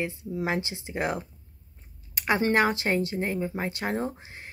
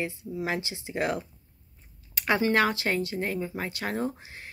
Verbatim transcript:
Is Manchester Girl. I've now changed the name of my channel.